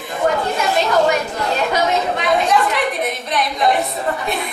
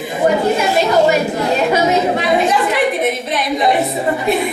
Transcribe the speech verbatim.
我其实没有问题，为什么要？人家快点的，你不然你老是。